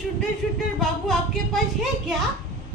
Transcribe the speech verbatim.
Shooter shooter बाबू आपके पास है क्या?